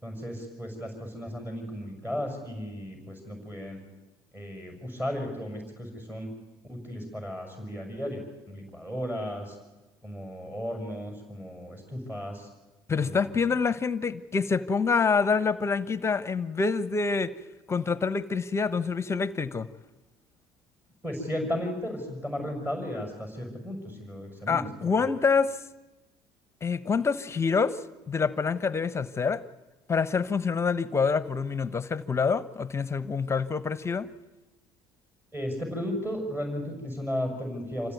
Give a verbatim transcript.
Entonces, pues las personas andan incomunicadas y pues no pueden eh, usar electrodomésticos que son útiles para su día a día, como licuadoras, como hornos, como estufas. Pero estás pidiendo a la gente que se ponga a dar la palanquita en vez de contratar electricidad, un servicio eléctrico. Pues ciertamente resulta más rentable hasta cierto punto, si lo examinas. Ah, ¿cuántas, eh, ¿cuántos giros de la palanca debes hacer para hacer funcionar una licuadora por un minuto? ¿Has calculado o tienes algún cálculo parecido? Este producto realmente utiliza una tecnología bastante